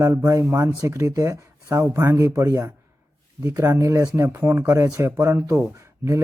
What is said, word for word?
લાલભાઈ માનસિક રીતે સાવ ભાંગી પડ્યા. દીકરા નિલેશને ફોન કરે છે, પરંતુ નિલેશ